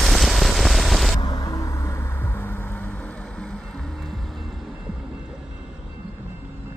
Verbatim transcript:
(no speech)